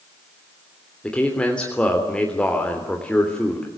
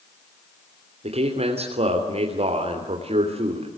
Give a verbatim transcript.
The Cavemen's Club made law and procured food.